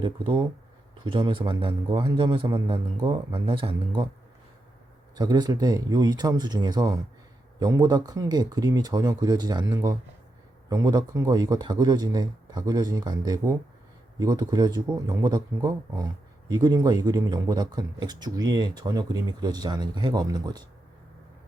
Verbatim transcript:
그래프도 두 점에서 만나는 거, 한 점에서 만나는 거, 만나지 않는 거. 자, 그랬을 때 이 이차함수 중에서 영보다 큰 게 그림이 전혀 그려지지 않는 거, 영보다 큰 거 이거 다 그려지네. 다 그려지니까 안 되고, 이것도 그려지고 영보다 큰 거, 어, 이 그림과 이 그림은 영보다 큰 x축 위에 전혀 그림이 그려지지 않으니까 해가 없는 거지.